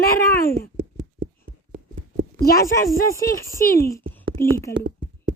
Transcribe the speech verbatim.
Нереально. Я зараз за всіх сил клікаю.